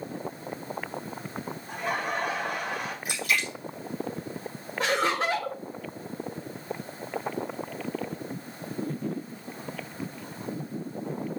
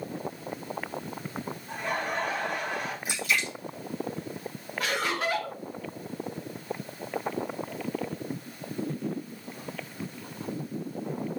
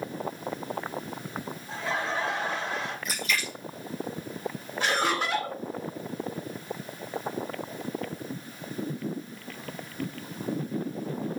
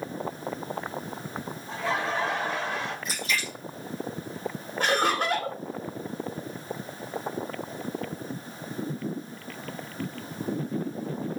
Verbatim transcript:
(no speech)